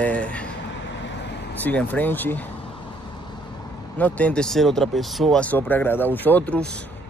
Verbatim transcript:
É, siga em frente. Não tente ser outra pessoa só para agradar os outros.